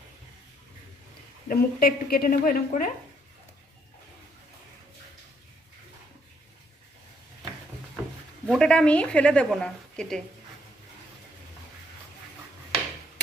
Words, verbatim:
মুখটা একটু কেটে নেবো এরকম করে। বোঁটাটা আমি ফেলে দেব না কেটে।